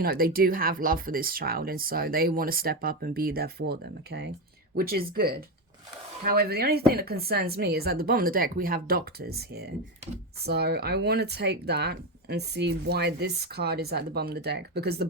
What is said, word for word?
you know, they do have love for this child, and so they want to step up and be there for them, okay? Which is good. However, the only thing that concerns me is at the bottom of the deck, we have Doctors here. So I want to take that and see why this card is at the bottom of the deck. Because the